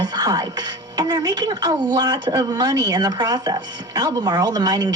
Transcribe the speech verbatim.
hikes, and they're making a lot of money in the process. Albemarle, the mining